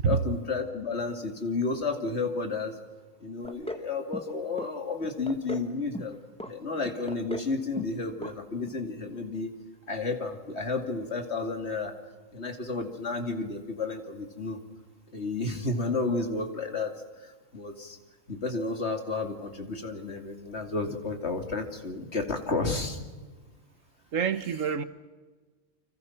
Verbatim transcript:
You have to try to balance it. So you also have to help others. You know, help us. Obviously, you too, you need help. Eh, Not like you're negotiating the help or you're calculating the help. Maybe I help and I helped them with five thousand naira. You're not expect somebody to now give you the equivalent of it. No, Eh, it might not always work like that. But the person also has to have a contribution in everything. That's just the point I was trying to get across. Thank you very much.